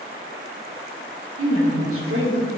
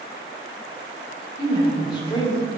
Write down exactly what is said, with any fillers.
He made a mistake.